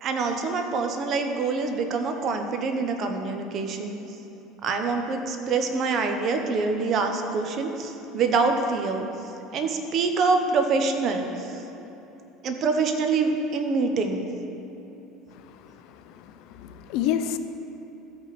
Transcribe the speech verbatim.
And also, my personal life goal is become a confident in a communication. I want to express my idea clearly, ask questions without fear, and speak up professional, uh, professionally in meeting. Yes,